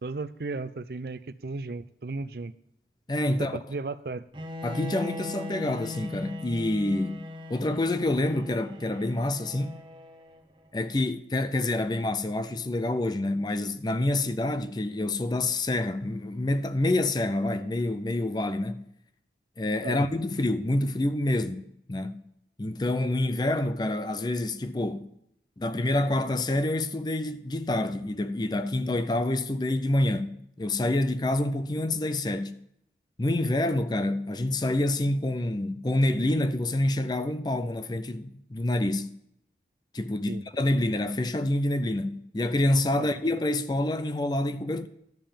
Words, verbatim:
Todas as crianças, assim, meio que tudo junto, todo mundo junto. É, Isso então, acontecia bastante. aqui tinha muito essa pegada, assim, cara. E outra coisa que eu lembro que era, que era bem massa, assim, é que, quer, quer dizer, era bem massa, eu acho isso legal hoje, né? Mas na minha cidade, que eu sou da serra, meta- meia serra, vai, meio, meio vale, né? É, era Ah, muito frio, muito frio mesmo, né? Então, no inverno, cara, às vezes, tipo, da primeira à quarta série eu estudei de, de tarde, e, de- e da quinta à oitava eu estudei de manhã. Eu saía de casa um pouquinho antes das sete. No inverno, cara, a gente saía assim com, com neblina que você não enxergava um palmo na frente do nariz. Tipo, de sim. tanta neblina, era fechadinho de neblina. E a criançada ia para a escola enrolada em cobertor.